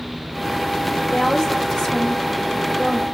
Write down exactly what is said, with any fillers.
They always like to swim.